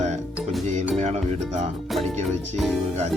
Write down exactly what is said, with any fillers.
கொஞ்சம் எளிமையான வீடு தான், படிக்க வச்சு இவருக்கு